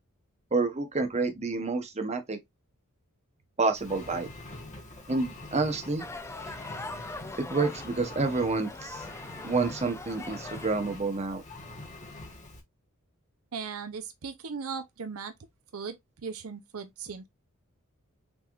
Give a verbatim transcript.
or who can create the most dramatic possible fight. And honestly, it works because everyone wants something Instagrammable now. And speaking of dramatic food, fusion food seems